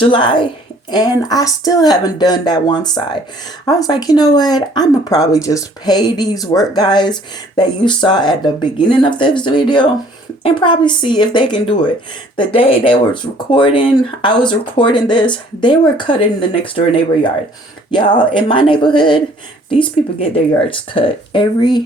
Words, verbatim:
July, and I still haven't done that one side. I was like, you know what? I'm gonna probably just pay these work guys that you saw at the beginning of this video and probably see if they can do it. The day they were recording, I was recording this, they were cutting the next door neighbor yard. Y'all, in my neighborhood, these people get their yards cut every